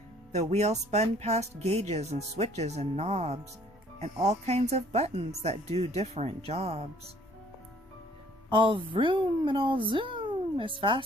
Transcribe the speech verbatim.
The wheel spun past gauges and switches and knobs, and all kinds of buttons that do different jobs. All vroom and all zoom as fast